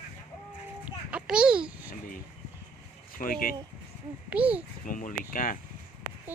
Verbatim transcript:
Abi. Abi. Semua lagi. Abi. Semua mulika.